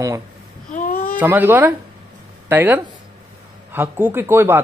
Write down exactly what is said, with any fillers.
समझ गए ना टाइगर? हक्कू की कोई बात